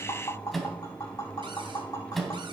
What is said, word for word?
(no speech)